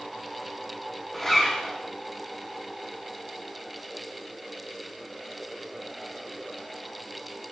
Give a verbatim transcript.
(no speech)